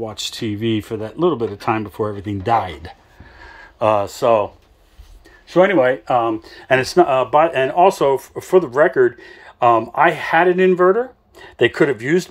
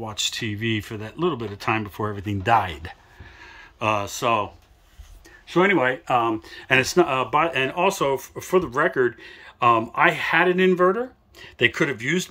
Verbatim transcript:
watch T V for that little bit of time before everything died. Uh, so, so anyway, um, and it's not, uh, but, and also for the record, um, I had an inverter. They could have used